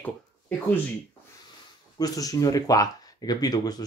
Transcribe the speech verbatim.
Ecco, è così. Questo signore qua, hai capito? Questo